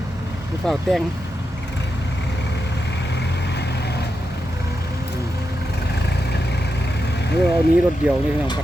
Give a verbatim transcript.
ดูเฝ้าแต่งเอานี้รถเดียวนี่พี่น้องครับ